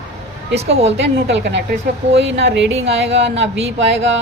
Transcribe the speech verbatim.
इसको बोलते हैं न्यूट्रल कनेक्टर। इस पर कोई ना रीडिंग आएगा ना बीप आएगा।